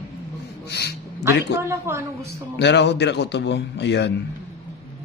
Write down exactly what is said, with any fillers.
Ay, ikaw lang kung anong gusto mo. Nara ko, dira ko tubong. Ayan.